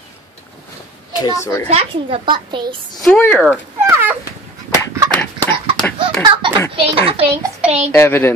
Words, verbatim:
Okay, Sawyer. Jackson's a butt face. Sawyer! Thanks, thanks, thanks. Evidence.